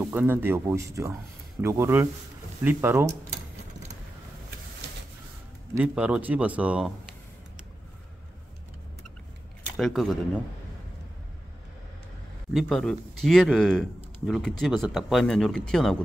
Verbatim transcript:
껐는데요, 보이시죠? 요거를 립바로 립바로 집어서 뺄 거거든요. 립바로 뒤에를 이렇게 집어서 딱 빠면 이렇게 튀어나오거든요.